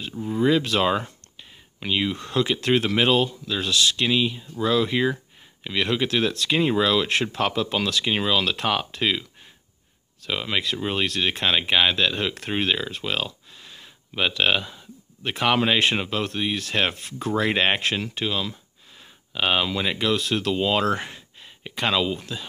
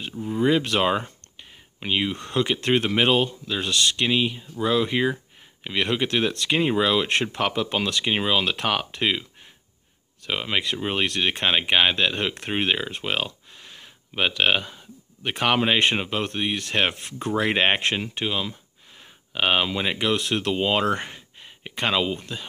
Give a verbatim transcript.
ribs are, when you hook it through the middle, there's a skinny row here. If you hook it through that skinny row, it should pop up on the skinny row on the top too. So it makes it real easy to kind of guide that hook through there as well. But uh, the combination of both of these have great action to them. Um, when it goes through the water, it kind of